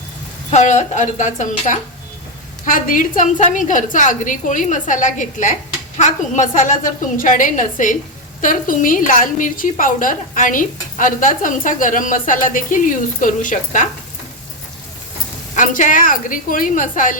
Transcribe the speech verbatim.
हळद अर्धा चमचा, हा दीड चमचा मी घरचा आगरी कोळी मसाला घेतलाय। हा मसाला जर तुमच्याकडे नसेल तर तुम्ही लाल मिरची पावडर आणि अर्धा चमचा गरम मसाला देखील यूज करू शकता। आमच्या या आगरी कोळी मसाले